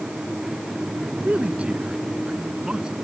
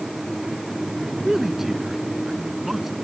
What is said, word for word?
Really, dear? I must